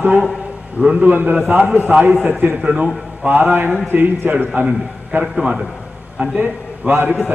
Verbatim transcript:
రెండు వందల సార్లు సాయి సచరిత్రను పారాయణం చేయించాడు అనండి. కరెక్ట్ మాట. అంటే వారికి